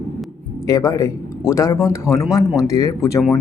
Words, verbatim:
এবারে উদারবন্দ হনুমান মন্দিরের পুজো মণ্ডপ।